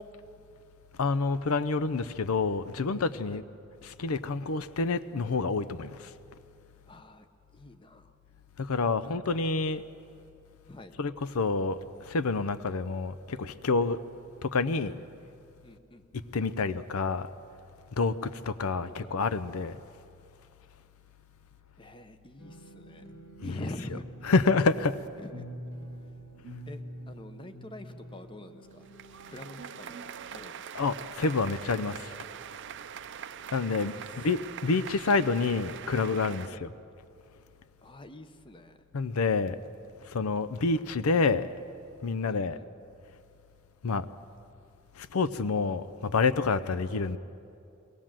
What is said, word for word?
あのプランによるんですけど、自分たちに好きで観光してねの方が多いと思います。あーいいな。だから本当にはい。それこそセブの中でも結構秘境とかにうんうん。行ってみたりとか、洞窟とか結構あるんで、えー、いいっすね。いいですよ。え、あの、ナイトライフとかはどうなんですか？クラブの中であるんですか？あ、セブはめっちゃあります。なんでビ、ビーチサイドにクラブがあるんですよ。ああ、いいっすね。なんで、そのビーチでみんなで、まあ、スポーツも、まあ、バレーとかだったらできるん